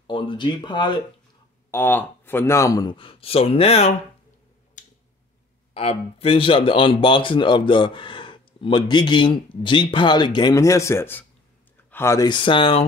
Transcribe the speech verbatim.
on the G-Pilot are phenomenal. So now I finished up the unboxing of the Magigi G-Pilot gaming headsets. How they sound,